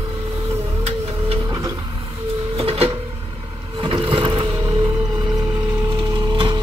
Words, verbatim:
(no speech)